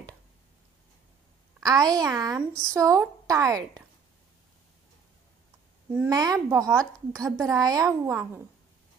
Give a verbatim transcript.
I am so tired. मैं बहुत घबराया हुआ हूँ.